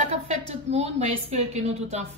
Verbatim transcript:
Ça a fait tout le monde, moi j'espère que nous tout en